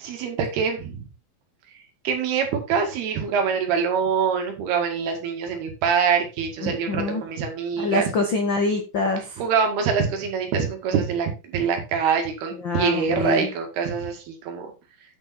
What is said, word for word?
sí siento que, que en mi época sí jugaba en el balón, jugaban las niñas en el parque, yo salía un rato Ujú. con mis A las amigas, cocinaditas. jugábamos a las cocinaditas con cosas de la, de la calle, con Claro, tierra y bien. con cosas así como...